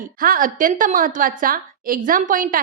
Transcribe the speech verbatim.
हा अत्यंत महत्त्वाचा एक्झाम पॉइंट आहे.